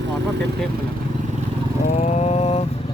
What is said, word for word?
อ่อนก็เค็มๆมันนะอ๋อ